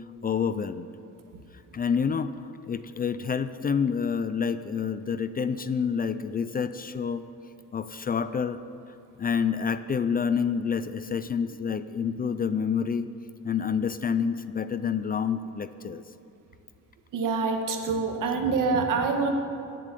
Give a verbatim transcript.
overwhelmed. And you know, it it helps them, uh, like uh, the retention, like research show of shorter and active learning less sessions like improve the memory and understandings better than long lectures. Yeah, it's true. And uh, I would